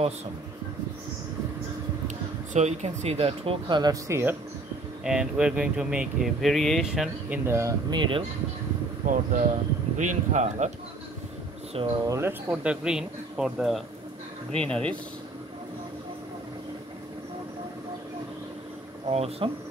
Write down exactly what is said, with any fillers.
Awesome. So you can see the two colors here, and we're going to make a variation in the middle for the green color. So let's put the green for the greeneries. Awesome.